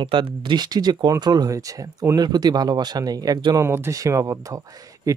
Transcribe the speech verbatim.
তার দৃষ্টি যে কন্ট্রোল হয়েছে, অন্যের প্রতি ভালোবাসা নেই, একজনের মধ্যে সীমাবদ্ধ।